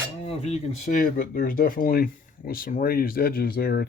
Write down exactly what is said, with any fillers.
I don't know if you can see it, but there's definitely was some raised edges there.